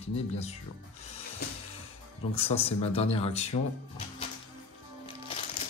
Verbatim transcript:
bien sûr. Donc ça, c'est ma dernière action.